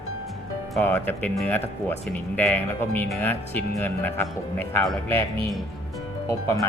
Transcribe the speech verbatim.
ก็จะเป็นเนื้อตะกั่วสนิมแดงแล้วก็มีเนื้อชิ้นเงินนะครับผมในคราวแรกๆนี่พบประมาณ